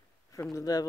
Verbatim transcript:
from the level